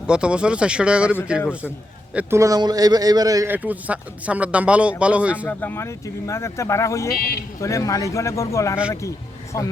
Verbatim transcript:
গত বছরে চারশো টাকা করে বিক্রি করছেন, এর তুলনামূলক এইবারে একটু চামড়ার দাম ভালো ভালো হয়েছে। দাম মানে তিন মাস একটা বাড়া হয়ে তাহলে মালিক হলে গরু গলার কি